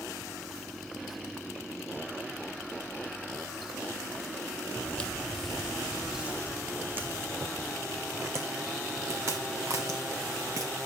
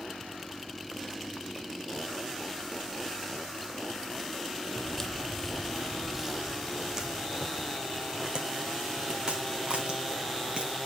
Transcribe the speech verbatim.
(no speech)